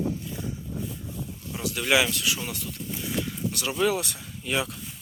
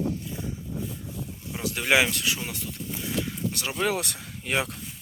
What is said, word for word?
Роздивляємося, що в нас тут зробилося, як.